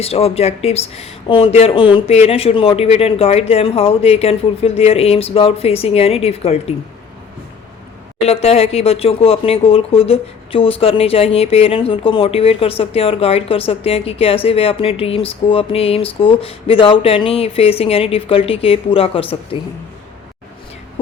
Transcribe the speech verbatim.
objectives on their own. Parents should motivate and guide them how they can fulfill their aims without facing any difficulty. लगता है कि बच्चों को अपने गोल खुद चूज़ करने चाहिए. पेरेंट्स उनको मोटिवेट कर सकते हैं और गाइड कर सकते हैं कि कैसे वे अपने ड्रीम्स को, अपने एम्स को without any facing any difficulty के पूरा कर सकते हैं.